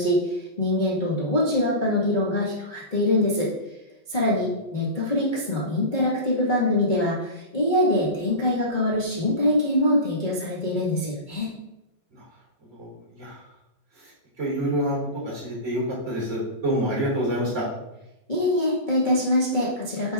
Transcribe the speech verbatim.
し、人間とどう違うかの議論が広がっているんです。さらに、ネットフリックスのインタラクティブ番組では、エーアイ で展開が変わる新体験も提供されているんですよね。今日いろいろなことが知れて良かったです。どうもありがとうございました。いえいえ、どういたしまして、こちらこそ